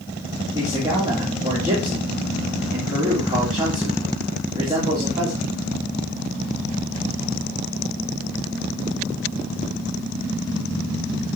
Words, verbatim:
The Sagana, or gypsy, in Peru called chansu, resembles a pheasant.